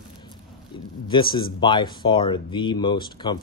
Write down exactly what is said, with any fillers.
this is by far the most comfortable